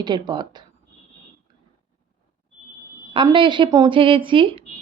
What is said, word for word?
মিনিটের পথ। আমরা এসে পৌঁছে গেছি